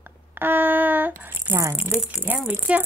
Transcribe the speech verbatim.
아, 양배추, 양배추.